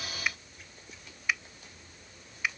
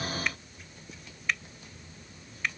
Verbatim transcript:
(no speech)